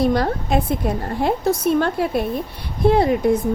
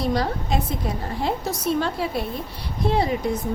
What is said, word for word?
सीमा ऐसे कहना है तो सीमा क्या कहेंगे, हियर इट इज़